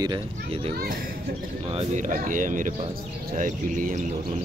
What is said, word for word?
है ये देखो, महावीर आ गया है मेरे पास, चाय पी ली हम दोनों ने।